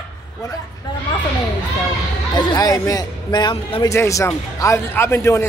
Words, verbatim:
When I, but I'm also married, so. Hey, man, ma'am, let me tell you something. I've, I've been doing this.